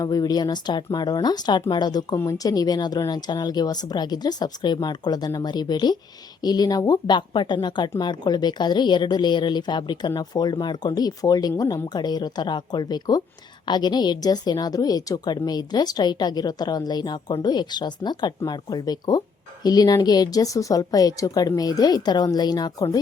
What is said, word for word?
ನಾವು ವಿಡಿಯೋನ ಸ್ಟಾರ್ಟ್ ಮಾಡೋಣ. ಸ್ಟಾರ್ಟ್ ಮಾಡೋದಕ್ಕೂ ಮುಂಚೆ ನೀವೇನಾದರೂ ನನ್ನ ಚಾನಲ್ಗೆ ಹೊಸಬರಾಗಿದ್ದರೆ ಸಬ್ಸ್ಕ್ರೈಬ್ ಮಾಡ್ಕೊಳ್ಳೋದನ್ನು ಮರಿಬೇಡಿ. ಇಲ್ಲಿ ನಾವು ಬ್ಯಾಕ್ ಪಾರ್ಟನ್ನು ಕಟ್ ಮಾಡ್ಕೊಳ್ಬೇಕಾದ್ರೆ ಎರಡು ಲೇಯರಲ್ಲಿ ಫ್ಯಾಬ್ರಿಕನ್ನು ಫೋಲ್ಡ್ ಮಾಡಿಕೊಂಡು ಈ ಫೋಲ್ಡಿಂಗು ನಮ್ಮ ಕಡೆ ಇರೋ ಥರ ಹಾಕ್ಕೊಳ್ಬೇಕು. ಹಾಗೆಯೇ ಎಡ್ಜಸ್ ಏನಾದರೂ ಹೆಚ್ಚು ಕಡಿಮೆ ಇದ್ದರೆ ಸ್ಟ್ರೈಟ್ ಆಗಿರೋ ಥರ ಒಂದು ಲೈನ್ ಹಾಕ್ಕೊಂಡು ಎಕ್ಸ್ಟ್ರಾಸ್ನ ಕಟ್ ಮಾಡ್ಕೊಳ್ಬೇಕು. ಇಲ್ಲಿ ನನಗೆ ಎಡ್ಜಸ್ಸು ಸ್ವಲ್ಪ ಹೆಚ್ಚು ಕಡಿಮೆ ಇದೆ, ಈ ಥರ ಒಂದು ಲೈನ್ ಹಾಕ್ಕೊಂಡು